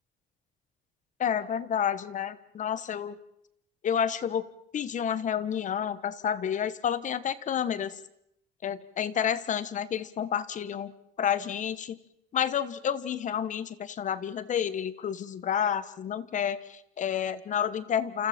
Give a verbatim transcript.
É verdade, né? Nossa, eu, eu acho que eu vou pedir uma reunião para saber. A escola tem até câmeras. É, é interessante, né? Que eles compartilham para a gente. Mas eu, eu vi realmente a questão da birra dele. Ele cruza os braços, não quer, é, na hora do intervalo.